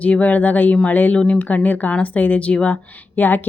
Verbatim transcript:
ಜೀವ ಹೇಳ್ದಾಗ ಈ ಮಳೆಯಲ್ಲೂ ನಿಮ್ಮ ಕಣ್ಣೀರು ಕಾಣಿಸ್ತಾ ಇದೆ ಜೀವ. ಯಾಕೆ